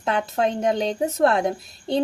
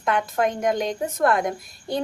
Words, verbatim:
പാത്ത്ഫൈൻഡറിലേക്ക് സ്വാഗതം.